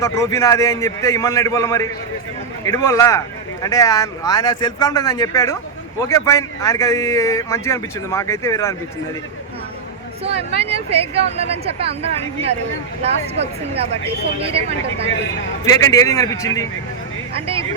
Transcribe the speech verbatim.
Trophy నాదే అని చెప్తే ఇమ్మల్ని ఎడిపోలా మరి ఎడిపోల్లా అంటే ఆయన సెల్ఫ్ కాన్ఫిడెన్స్ అని చెప్పాడు. ఓకే ఫైన్, ఆయనకి అది మంచిగా అనిపించింది, మాకైతే వేరే అనిపించింది అది. సో ఎంఎన్ఎల్ ఫేక్ గా ఉన్నారని చెప్పి అందరూ అంటున్నారు లాస్ట్ వచ్చింది కాబట్టి. సో మీరేమంటారు? ఫేక్ అంటే ఏది అనిపించింది అంటే